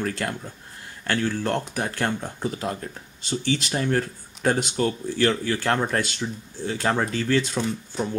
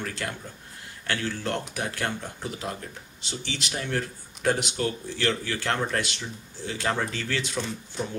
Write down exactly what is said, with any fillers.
memory camera, and you lock that camera to the target. So each time your telescope, your your camera tries to uh, camera deviates from from